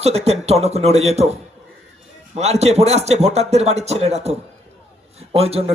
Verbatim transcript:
তো দেখতেন টনক নড়ে যেত, মার খেয়ে পড়ে আসছে ভোটারদের বাড়ির ছেলেরা, তো ওই জন্য